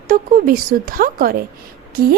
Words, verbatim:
ରକ୍ତକୁ ବିଶୁଦ୍ଧ କରେ। କିଏ